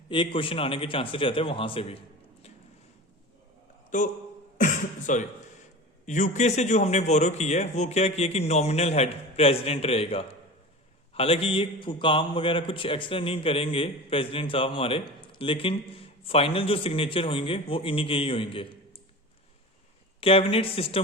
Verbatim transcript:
एक क्वेश्चन आने के चांसेस रहते हैं वहां से भी। तो सॉरी यूके से जो हमने बोरो की है वो क्या किया कि नॉमिनल हेड प्रेसिडेंट रहेगा। हालांकि ये काम वगैरह कुछ एक्स्ट्रा नहीं करेंगे प्रेसिडेंट साहब हमारे, लेकिन फाइनल जो सिग्नेचर होंगे वो इन्हीं के ही होंगे। Cabinet system